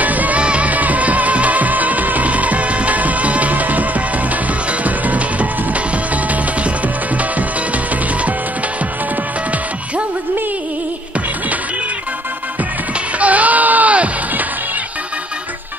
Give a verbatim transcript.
Come with me.